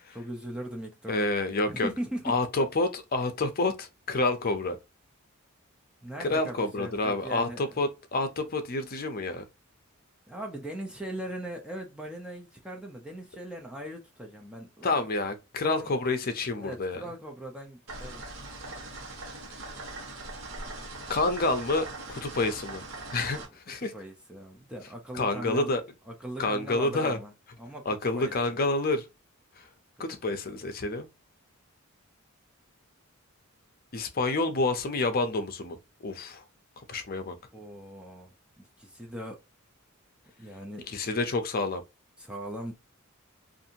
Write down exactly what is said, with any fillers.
Çok üzülürdüm ilk Ee, duyduğumda. yok yok. Ahtapot, ahtapot, kral kobra. Nerede Kral kobradır kapışacak abi. yok yani. Ahtapot, ahtapot yırtıcı mı ya? Abi deniz şeylerini, evet, balinayı çıkardım da deniz şeylerini ayrı tutacağım ben. Tamam ya. Kral kobrayı seçeyim burada Evet, ya. kral kobradan evet. Kangal mı, kutup ayısı mı? Kutup ayısı abi. De akıllı kangal Kangalı da, akıllı kangal kangalı alır da, ama. Ama kutup akıllı ayısı. kangal alır. Kutup ayısını seçelim. İspanyol boğası mı, yaban domuzu mu? Uf, kapışmaya bak. Oo, ikisi de yani İkisi de çok sağlam. sağlam